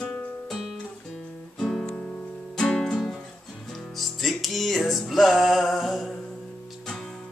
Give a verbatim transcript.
sticky as blood.